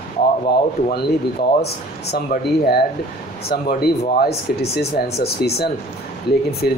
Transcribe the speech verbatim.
about only because somebody had somebody voiced criticism and suspicion, लेकिन फिर